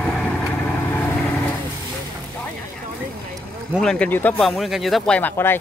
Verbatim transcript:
Muốn lên kênh YouTube không? Muốn lên kênh YouTube quay mặt qua đây.